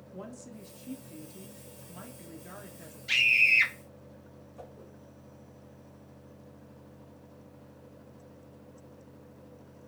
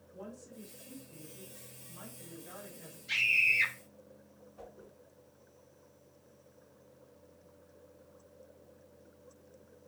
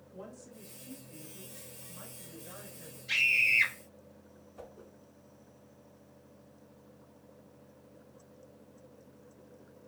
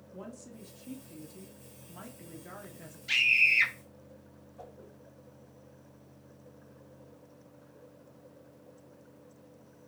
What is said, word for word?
One city's chief deity might be regarded as a